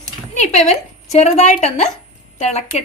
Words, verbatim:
ഇനിയിപ്പോൾ ഇവൻ ചെറുതായിട്ടൊന്ന് തിളക്കട്ടെ.